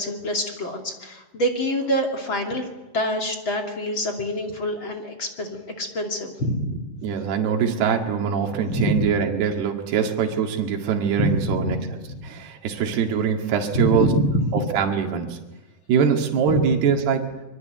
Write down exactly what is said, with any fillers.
simplest clothes. They give the final touch that feels uh, meaningful and expen- expensive. Yes, I noticed that women often change their entire look just by choosing different earrings or necklaces, especially during festivals or family events. Even the small details like